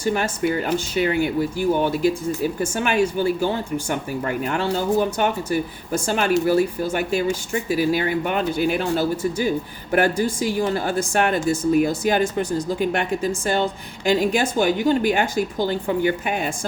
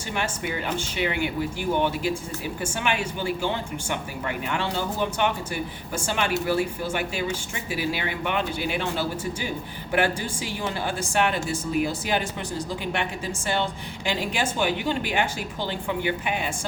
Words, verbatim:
to my spirit, I'm sharing it with you all to get to this, because somebody is really going through something right now. I don't know who I'm talking to, but somebody really feels like they're restricted and they're in bondage and they don't know what to do. But I do see you on the other side of this, Leo. See how this person is looking back at themselves, and and guess what? You're going to be actually pulling from your past.